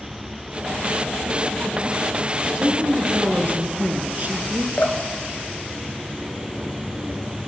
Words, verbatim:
Open the door of the coach, shall we?